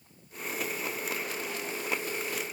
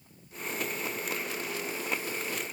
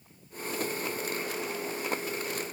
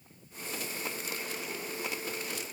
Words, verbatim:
(no speech)